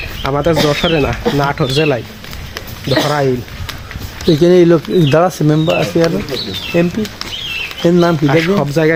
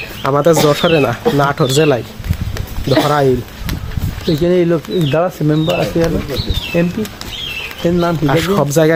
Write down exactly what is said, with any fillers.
আমাদের যশোরে না নাটোর জেলায় ধরাইল এখানে এই লোক দাঁড়াচ্ছে মেম্বার আছে আর এমপি এর নাম কি সব জায়গায়